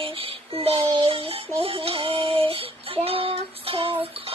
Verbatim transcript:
They may